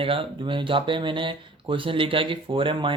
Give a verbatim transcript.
जो जहाँ पे मैंने क्वेश्चन लिखा है कि फोर एम